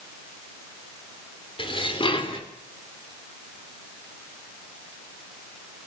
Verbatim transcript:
(no speech)